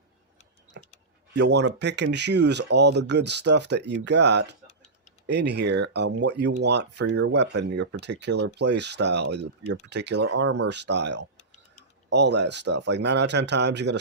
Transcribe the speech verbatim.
you'll want to pick and choose all the good stuff that you got in here on what you want for your weapon, your particular play style, your particular armor style, all that stuff. Like nine out of ten times, you're going to